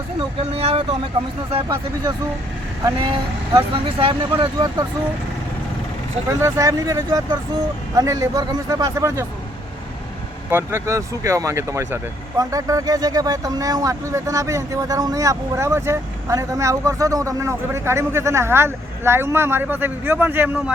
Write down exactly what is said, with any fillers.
ઉકેલ નહીં આવે તો અમે કમિશનર સાહેબ પાસે બી જશું અને હર્ષસંઘવી સાહેબને પણ રજૂઆત કરશું, સુપેન્દ્ર સાહેબની બી રજૂઆત કરશું અને લેબર કમિશનર પાસે પણ જશું. કોન્ટ્રાક્ટર શું કહેવા માંગે તમારી સાથે? કોન્ટ્રાક્ટર કહે છે કે ભાઈ તમને હું આટલું વેતન આપીશ એનાથી વધારે હું નહીં આપું, બરાબર છે, અને તમે આવું કરશો તો હું તમને નોકરી પરથી કાઢી મૂકીશ. અને હાલ લાઈવમાં મારી પાસે વિડીયો પણ છે એમનો.